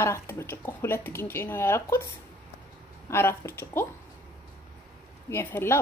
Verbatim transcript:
አራት ብርጭቆ ሁለት ቂንጬ ነው ያረኩት አራት ብርጭቆ የፈላ